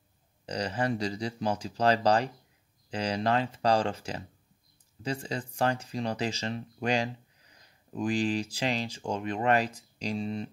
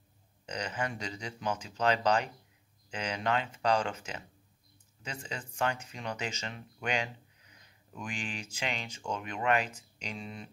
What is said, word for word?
uh, one hundred multiplied by uh, ninth power of ten. This is scientific notation when we change or we write in